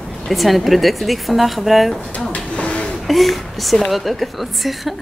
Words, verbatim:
Dit zijn de producten die ik vandaag gebruik. Priscilla wil ook even wat zeggen.